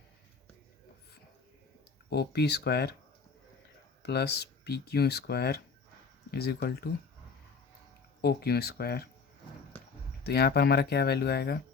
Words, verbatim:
O P square plus P Q square is equal to O Q square. तो यहाँ पर हमारा क्या वैल्यू आएगा,